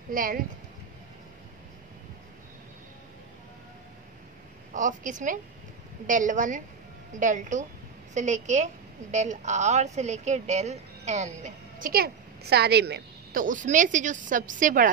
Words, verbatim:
Length of किसमें, del one del two से लेके डेल आर से लेके डेल एन में, ठीक है, सारे में। तो उसमें से जो सबसे बड़ा